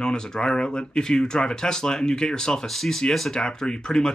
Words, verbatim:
known as a dryer outlet. If you drive a Tesla and you get yourself a C C S adapter, you pretty much